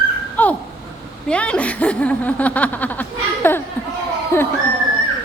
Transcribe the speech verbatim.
โอ้ยังนะ